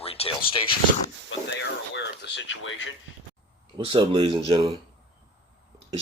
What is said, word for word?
retail stations, but they are aware of the situation. What's up, ladies and gentlemen?